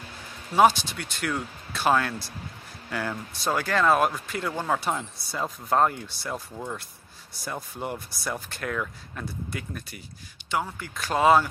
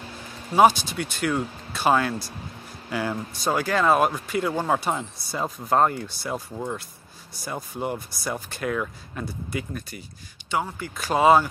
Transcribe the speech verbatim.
not to be too kind. Um, so again, I'll repeat it one more time. Self-value, self-worth, self-love, self-care, and dignity. Don't be clawing